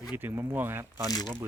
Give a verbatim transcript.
คิดถึงมะม่วงครับตอนอยู่ก็เบื่อ